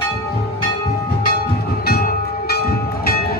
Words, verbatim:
(no speech)